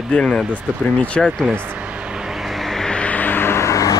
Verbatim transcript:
Отдельная достопримечательность.